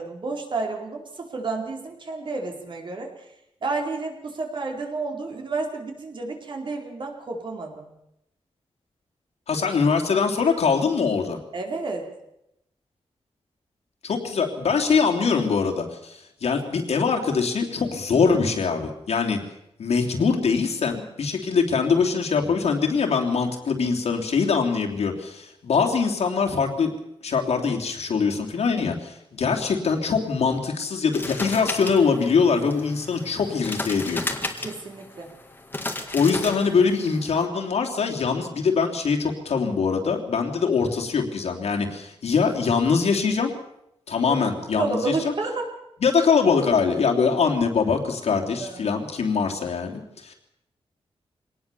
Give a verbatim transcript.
Boş daire buldum. Sıfırdan dizdim kendi hevesime göre. E, haliyle bu sefer de ne oldu? Üniversite bitince de kendi evimden kopamadım. Ha sen üniversiteden sonra kaldın mı orada? Evet. Çok güzel. Ben şeyi anlıyorum bu arada. Yani bir ev arkadaşı çok zor bir şey abi. Yani mecbur değilsen bir şekilde kendi başına şey yapabilirsen, dedin ya ben mantıklı bir insanım, şeyi de anlayabiliyorum. Bazı insanlar farklı şartlarda yetişmiş oluyorsun filan ya. Gerçekten çok mantıksız ya da irrasyonel olabiliyorlar ve bu insanı çok irite ediyor. Kesinlikle. O yüzden hani böyle bir imkanın varsa, yalnız bir de ben şeye çok tavım bu arada. Bende de ortası yok Gizem. Yani ya yalnız yaşayacağım, tamamen yalnız yaşayacağım. Ya da kalabalık aile. Yani böyle anne, baba, kız kardeş filan kim varsa yani.